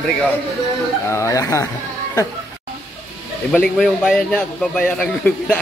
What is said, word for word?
Brick, oh. Oh, yan. Ibalik mo yung bayan niya at babayaran ko.